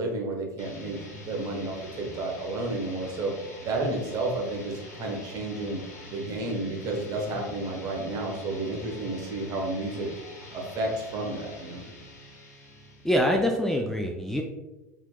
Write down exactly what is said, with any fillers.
living where they can't make their money off of TikTok alone anymore. So that in itself, I think, is kind of changing the game, because that's happening like right now. So it'll be interesting to see how music affects from that. You know? Yeah, I definitely agree. You